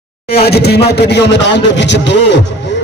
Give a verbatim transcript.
आज टीमां कड्डियां मैदान दे विच दो